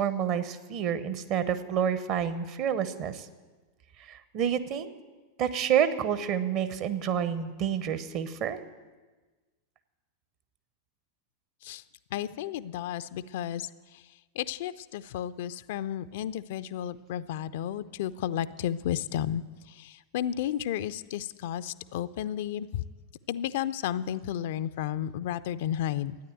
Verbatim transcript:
normalize fear instead of glorifying fearlessness. Do you think that shared culture makes enjoying danger safer? I think it does because it shifts the focus from individual bravado to collective wisdom. When danger is discussed openly, it becomes something to learn from rather than hide.